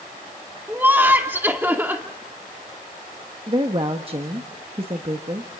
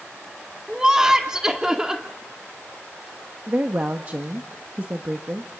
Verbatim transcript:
What? Very well, Jane, he said briefly.